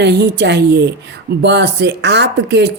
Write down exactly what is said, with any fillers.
नहीं चाहिए, बस आपके